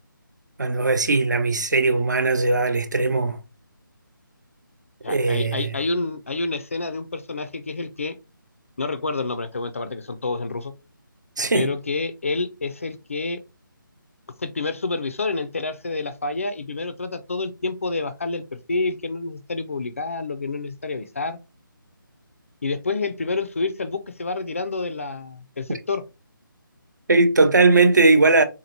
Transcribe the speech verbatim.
Cuando decís la miseria humana llevada al extremo, Hay, hay, hay, eh, un, hay una escena de un personaje que es el que, no recuerdo el nombre en este momento, aparte que son todos en ruso, sí, pero que él es el que es el primer supervisor en enterarse de la falla y primero trata todo el tiempo de bajarle el perfil, que no es necesario publicarlo, que no es necesario avisar, y después el primero en subirse al bus que se va retirando de la, del sector. es totalmente igual a,